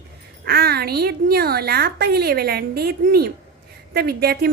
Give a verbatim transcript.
आणि ज्ञला पहिले वेलांडी ज्ञ. तर विद्यार्थी